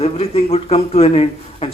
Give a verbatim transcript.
everything would come to an end. And